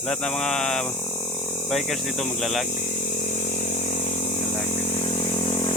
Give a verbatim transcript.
Lahat ng mga bikers dito maglalag. Maglalag dito.